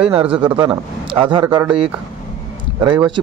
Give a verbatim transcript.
अर्ज करताना आधार कार्ड एक, रहिवासी